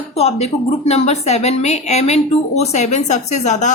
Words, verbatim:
तो आप देखो ग्रुप नंबर सेवन में M N two O seven सबसे ज्यादा